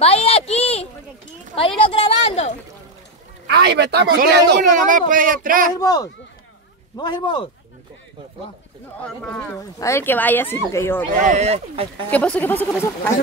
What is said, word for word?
Va a ir aquí. Va a irlo grabando. ¡Ay, me está volteando! Solo uno nomás puede ir atrás. No es el vos. A ver que vaya así porque yo. ¿Qué pasó? ¿Qué pasó? ¿Qué pasó?